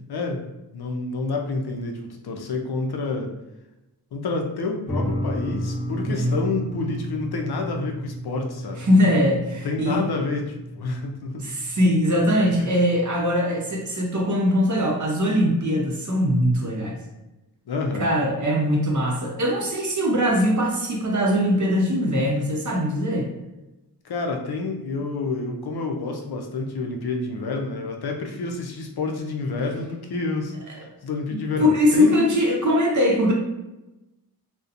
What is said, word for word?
É, não, não dá pra entender, tipo, tu torcer contra, contra teu próprio país por questão política, não tem nada a ver com esporte, sabe? É, Não tem nada a e ver, tipo. sim, exatamente. É, agora, você tocou num ponto legal. As Olimpíadas são muito legais. Aham. Cara, é muito massa. Eu não sei se o Brasil participa das Olimpíadas de Inverno, você sabe dizer? Cara, tem. Eu, eu, como eu gosto bastante de Olimpíada de Inverno, né? Eu até prefiro assistir esportes de inverno do que os, os da Olimpíada de Por Inverno. isso que eu Tem. te comentei,